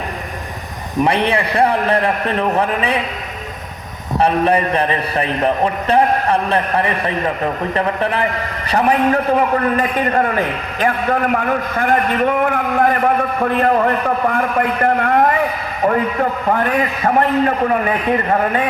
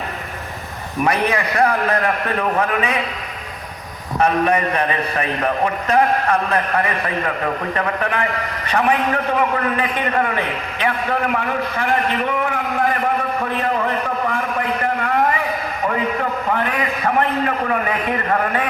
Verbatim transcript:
মাইয়াশা আল্লাহ রাখছেন ও কারণে আল্লাহ যারে চাইবা, অর্থাৎ আল্লাহ কারে চাইবা কেউ কইতে পারত না। সামান্যতম কোন নেকির কারণে একজন মানুষ সারা জীবন আল্লাহর ইবাদত করিয়া হয়তো পার পাইতা নাই, হয়তো পারে সামান্য কোনো নেকির কারণে